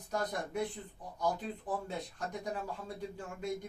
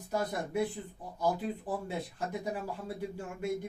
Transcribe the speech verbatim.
İstersen beş yüz altı yüz on beş Haddetena Muhammed ibn Ubeyd